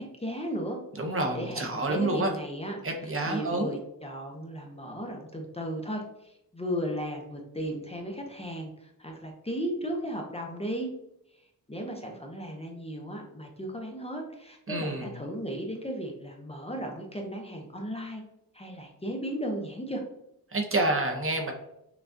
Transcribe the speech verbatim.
ép giá nữa, Đúng rồi, để hạn sợ chế lắm cái luôn điều á, này á, ép giá nhiều lớn. người chọn là mở rộng từ từ thôi, vừa làm vừa tìm thêm cái khách hàng hoặc là ký trước cái hợp đồng đi. Nếu mà sản phẩm làm ra nhiều á, mà chưa có bán hết, thế bạn đã Ừm. thử nghĩ đến cái việc là mở rộng cái kênh bán hàng online hay là chế biến đơn giản chưa? Ái chà, nghe bạn